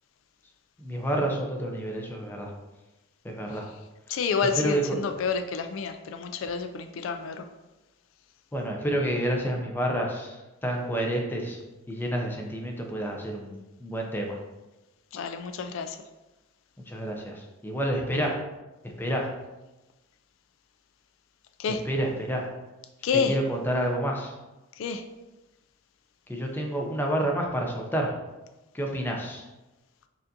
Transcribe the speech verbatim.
Mis barras son de otro nivel, eso es verdad. Es verdad. Sí, igual Espero siguen que, co- siendo peores que las mías, pero muchas gracias por inspirarme, bro. bueno, espero que gracias a mis barras tan coherentes y llenas de sentimiento puedas hacer un, un buen tema. Dale, muchas gracias. Muchas gracias. Igual espera, espera, espera, ¿Qué? espera. Te quiero ¿Qué? contar algo más. ¿Qué? Que yo tengo una barra más para soltar. ¿Qué opinas?